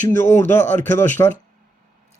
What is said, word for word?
Şimdi orada arkadaşlar